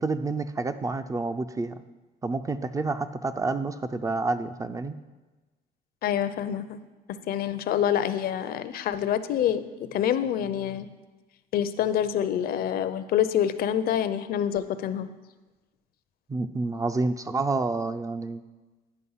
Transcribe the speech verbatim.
طلب منك حاجات معينة تبقى موجود فيها، فممكن التكلفة حتى بتاعت أقل نسخة تبقى عالية، فاهماني؟ ايوه فاهمة فاهمة. بس يعني ان شاء الله لا هي لحد دلوقتي تمام، ويعني الستاندرز والبوليسي والكلام ده يعني احنا مظبطينها. م- م- عظيم بصراحة يعني.